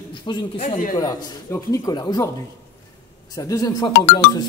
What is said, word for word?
Je pose une question à Nicolas. Donc Nicolas, aujourd'hui, c'est la deuxième fois qu'on vient ce